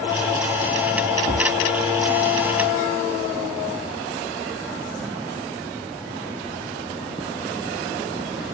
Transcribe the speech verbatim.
(no speech)